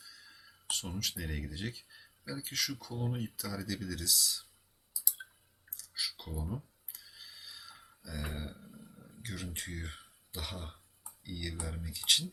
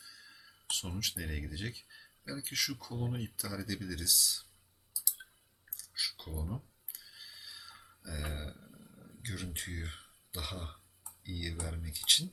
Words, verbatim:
Sonuç nereye gidecek? Belki şu kolonu iptal edebiliriz. Şu kolonu. Ee, görüntüyü daha iyi vermek için.